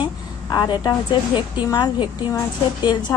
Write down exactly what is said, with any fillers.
আর এটা হচ্ছে ভেটকি মাছ, ভেটকি মাছের তেল ঝাল